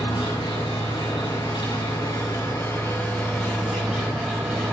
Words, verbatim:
(no speech)